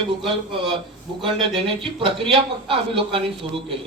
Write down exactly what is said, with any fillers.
भूखंड भूखंड देण्याची प्रक्रिया फक्त आम्ही लोकांनी सुरू केली.